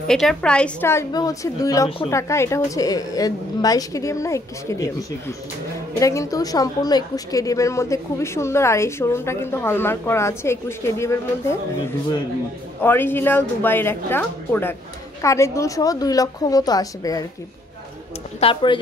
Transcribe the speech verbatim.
এটার প্রাইসটা আসবে হচ্ছে দুই লক্ষ টাকা। এটা হচ্ছে বাইশ কেডিএম না একুশ কেডিএম, এটা কিন্তু সম্পূর্ণ একুশ কেডিএম এর মধ্যে, খুবই সুন্দর। আর এই শোরুমটা কিন্তু হলমার্ক করা আছে একুশ কেডিএম এর মধ্যে, অরিজিনাল দুবাইয়ের একটা প্রোডাক্ট। কানের দুল সহ দুই লক্ষ মতো আসবে আর কি। তারপরে